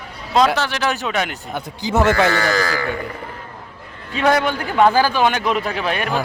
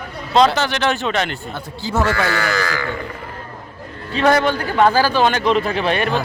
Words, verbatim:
পর্তা যেটা হয়েছে ওটা নিছি। আচ্ছা, কিভাবে পাইলেন এত সিকিউরিটি? কিভাবে বলতে কি বাজারে তো অনেক গরু থাকে ভাই, এর